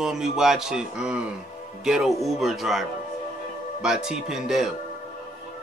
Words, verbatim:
Me watching um Ghetto Uber Driver by T. Pendel.